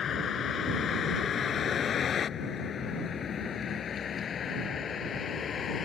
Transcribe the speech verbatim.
(no speech)